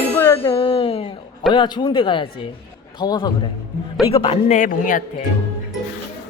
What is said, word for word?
입어야 돼. 어야 좋은 데 가야지. 더워서 그래. 이거 맞네 몽이한테.